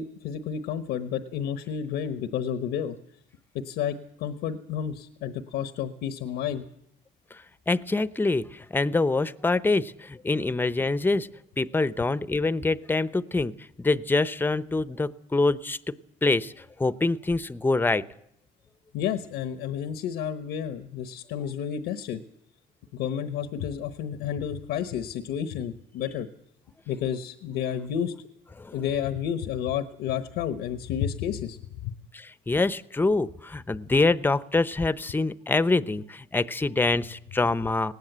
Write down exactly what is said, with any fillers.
physically comfort but emotionally drained because of the bill. It's like comfort comes at the cost of peace of mind. Exactly. And the worst part is, in emergencies, people don't even get time to think. They just run to the closest place, hoping things go right. Yes, and emergencies are where the system is really tested. Government hospitals often handle crisis situations better because they are used they are used a lot large crowd and serious cases. Yes, true. Their doctors have seen everything: accidents, trauma,